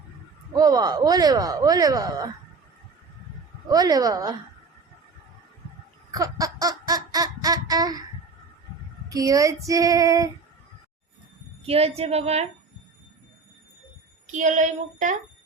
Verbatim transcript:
ও বাবা, ওলে বাবা, ওলে বাবা, ওলে বাবা, কি হয়েছে, কি হয়েছে বাবা, কি হলো এই মুখটা?